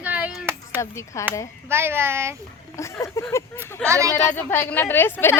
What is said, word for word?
Guys सब दिखा रहे हैं। Bye bye. अरे मेरा जो भगना ड्रेस पहना